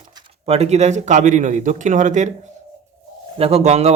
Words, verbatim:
পরেরটা কী দেখা যাচ্ছে কাবেরী নদী। দক্ষিণ ভারতের দেখো গঙ্গা